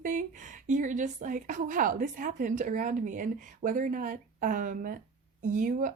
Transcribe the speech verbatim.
thing, you're just like, oh wow, this happened around me. And whether or not um, you